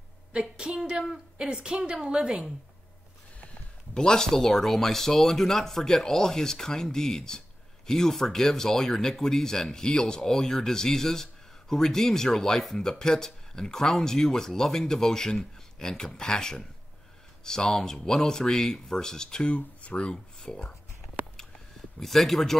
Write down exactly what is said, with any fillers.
The kingdom, it is kingdom living. Bless the Lord, O my soul, and do not forget all his kind deeds. He who forgives all your iniquities and heals all your diseases, who redeems your life from the pit and crowns you with loving devotion and compassion. Psalms one oh three, verses two through four. We thank you for joining